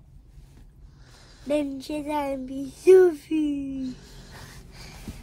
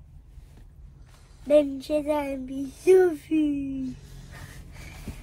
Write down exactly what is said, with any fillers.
Ben Sheldon be Sophie.